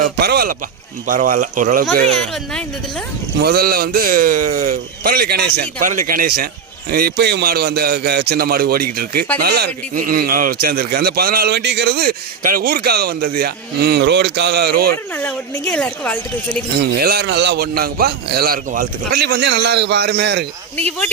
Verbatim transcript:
பரவாயில்லப்பா, பரவாயில்ல ஓரளவுக்கு. முதல்ல வந்து பரளி கணேசன் பரளி கணேசன் இப்பயும் மாடு அந்த சின்ன மாடு ஓடிக்கிட்டு இருக்கு, நல்லா இருக்கு. ம் சேர்ந்துருக்கு. அந்த பதினாலு வண்டிங்கிறது ஊருக்காக வந்ததுயா, ம் ரோடுக்காக. ரோடு எல்லாருக்கும் வாழ்த்துக்கள் சொல்லி எல்லாரும் நல்லா ஓடினாங்கப்பா, எல்லாருக்கும் வாழ்த்துக்கள். பரளி பந்தயம் நல்லா இருக்குப்பா, அருமையா இருக்கு.